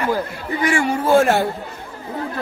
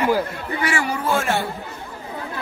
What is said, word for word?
Ibiri murgo na.